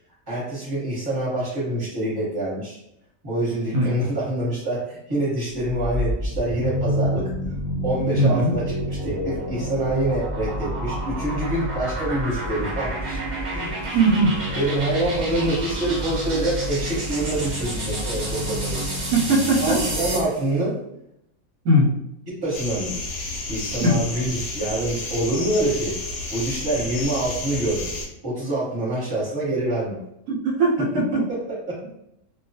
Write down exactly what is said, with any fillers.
Ertesi gün İhsan Ağa başka bir müşteriyle gelmiş. Boyacı dükkanını da anlamışlar. Yine dişleri muayene etmişler. Yine pazarlık. on beş altına çıkmış teklif. İhsan Ağa yine reddetmiş. Üçüncü gün başka bir müşteri. Benim hayvan pazarında dişleri kontrol ederek eşek yılına düşürdüm. on altını git başından. İhsan Ağa büyümüş. Yani olur mu öyle ki? Bu dişler yirmi altını gördü. otuz altından aşağısına geri vermem.